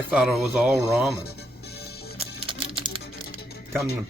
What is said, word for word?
I thought it was all ramen. Come to